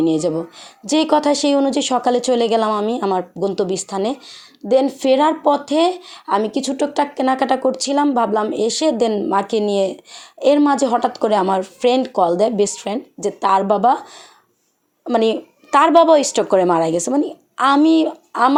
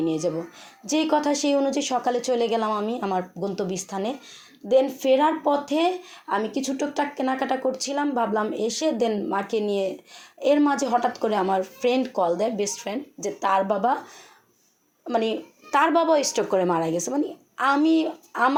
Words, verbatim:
নিয়ে যাব। যেই কথা সেই অনুযায়ী সকালে চলে গেলাম আমি আমার গন্তব্যস্থানে। দেন ফেরার পথে আমি কিছু টুকটাক কেনাকাটা করছিলাম, ভাবলাম এসে দেন মাকে নিয়ে। এর মাঝে হঠাৎ করে আমার ফ্রেন্ড কল দেয়, বেস্ট ফ্রেন্ড, যে তার বাবা মানে তার বাবাও স্ট্রোক করে মারা গেছে। মানে আমি আমার